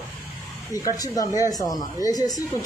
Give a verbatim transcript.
ఈ cut sheet దాంట్లో వేసేస్తా ఉన్నా. వేసేసి కొంచెం